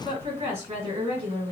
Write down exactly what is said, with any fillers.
but progressed rather irregularly.